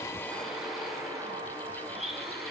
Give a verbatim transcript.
(no speech)